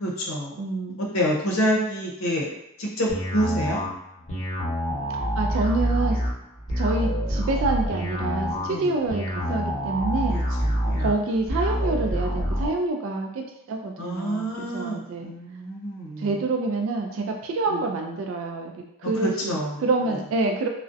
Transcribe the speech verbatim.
그렇죠. 음. 어때요? 도자기 이렇게 직접 구우세요? 아 저는 스 저희 집에서 하는 게 아니라 스튜디오에 가서 하기 때문에 그렇죠. 예. 거기 사용료를 내야 되고 사용료가 꽤 비싸거든요. 그래서 아. 인제 음. 되도록이면은 제가 필요한 걸 음. 만들어요. 이렇게 어 그릇이 그렇죠. 그러면 맞아. 예. 그러